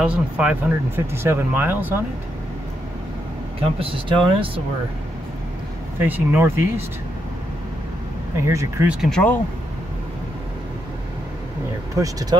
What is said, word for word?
one thousand five hundred fifty-seven miles on it. Compass is telling us that we're facing northeast. And here's your cruise control. Your push to talk.